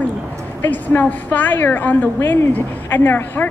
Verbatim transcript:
They smell fire on the wind, and their heart